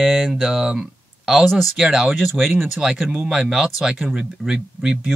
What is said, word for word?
and um, I wasn't scared. I was just waiting until I could move my mouth so I can re re rebuke